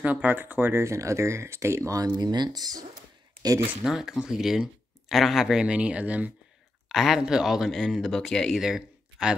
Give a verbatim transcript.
National Park Corridors and other state monuments. It is not completed. I don't have very many of them. I haven't put all of them in the book yet either.